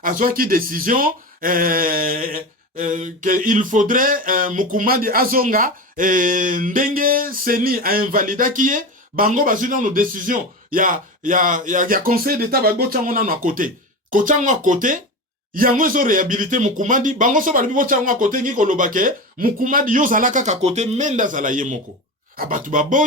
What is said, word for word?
azwaki décision eh, eh, qu'il faudrait eh, Mukumadi azonga eh, ndenge seni a invalidaki ye bango bazuna no décision ya ya ya, ya conseil d'état bango tsango na côté ko tsango à côté yango zo réhabilité Mukumadi bango so balibi bo tsango à côté ngi ko lobake Mukumadi yo zalaka ka côté menda zala ye moko abatu babo